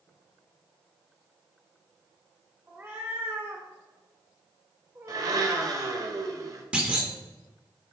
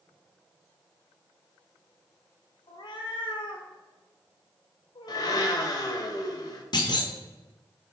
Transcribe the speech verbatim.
(no speech)